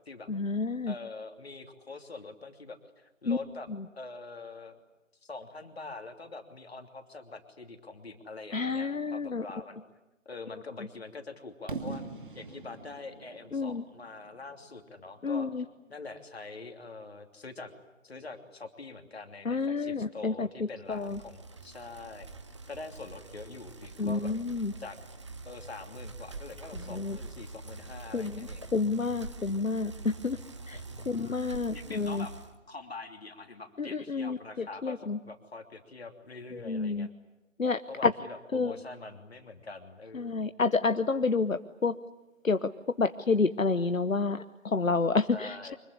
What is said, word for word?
ฟีลแบอบ เอ่า อ มีโคดส่วนลดบางทีแบบอืลดแบบ ม เอ่อ สองพัน บาท แล้วก็แบบมี on top จากบัตรเครดิตของบิ่ม อะไรออยา ่างเงี้ย บลา ๆ ๆ มัน เออ มันก็ บางทีมันก็จะถูกกว่า เพราะว่าอย่างที่บัสได้ Air อืม M2 มาล่าสุดอะเนาะ ก็อืม นั่นแหละใช้ เอ่อ ซื้อจาก ซื้อจาก Shopee เหมือนกัน ใน อา ใน flagship เป็น store ที่เป็flagship นร้านstore ของ ใช่ ก็ได้ส่วนลดเยอะอยู่ บิ่มอืก็แบบม จาก เออ สามหมื่น กว่า ก็เหลือแค่แโบอบ สองหมื่นสี่ สองหมื่นห้า อะคไุร้ อย่างเงี้ยเอง คุ้มมาก คุ้มมาก คุ้มมาก บเิออ มต้องแบบ combine ดี ๆ หมายถึงแบบอืเปรียบเทียบม ๆ ๆ ราคเปรียบา เทียบ แบบ อืม แบบคอยเปรียบเทียบเรอืื่อย ๆ อะไรม เงี้ย เนี่ย เพราะบอาจ งทีแบบโพรเออ โมชันมันไม่เหมือนกัน เอใช่ อ อาจจะ อาจจะต้องไปดูแบบพวก เกี่ยวกับพวกบัตรเครดิต อะไรอย่างงี้เนาะว่า ของเราอะ ใชใช่ ่